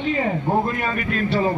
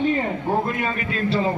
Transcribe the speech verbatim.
गोगड़िया की टीम चलो।